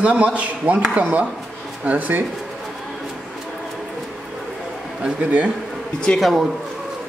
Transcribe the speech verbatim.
Not much, one cucumber, let's see. That's good, yeah? You take about